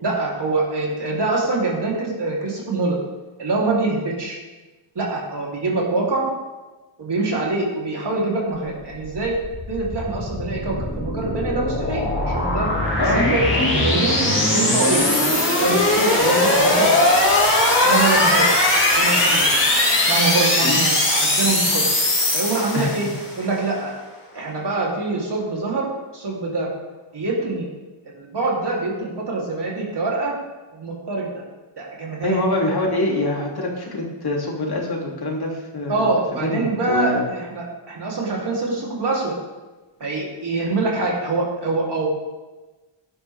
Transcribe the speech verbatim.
لا هو آه، ده اصلا جبناه كريس- آه، كريستوفر نولان، اللي هو ما بيهبطش. لا هو بيجيب لك واقع وبيمشي عليه وبيحاول يجيب لك مخارج. يعني ازاي نقدر احنا اصلا نلاقي كوكب في المجره التانيه؟ ده مستحيل، مش ان ده السنه بتمشي بنسبه غير طبيعيه. طيب ايه الاسباب الطبيعيه؟ هذا الانهيار، الانهيار مهما هو مهما عدينا من كله. فيقوم عامل لك ايه؟ يقول لك لا احنا بقى في ثقب ظهر، الثقب ده بيتني البعد ده، بيتني الفتره الزمنيه دي كورقه، وبنخترق ده. ده ايوه، جمدان. هو بقى بيحاول ايه يحط لك فكره ثقب الاسود والكلام ده في اه في وبعدين فيلم بقى و احنا احنا اصلا مش عارفين سر الثقب الاسود، فيرمي لك حاجه. هو هو اه